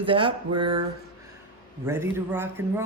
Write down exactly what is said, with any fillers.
that, we're ready to rock and roll.